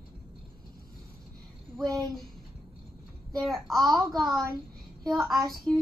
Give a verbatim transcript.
When they're all gone, he'll ask you